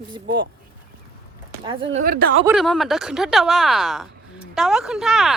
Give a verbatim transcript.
बिब' मा जोङो दाउ बोरो मा मा दा खोन्था दाउआ दाउआ खोन्था